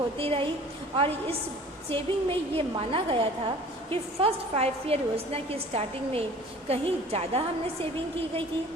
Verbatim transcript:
होती रही और इस सेविंग में ये माना गया था कि फर्स्ट फाइव ईयर योजना की स्टार्टिंग में कहीं ज़्यादा हमने सेविंग की गई थी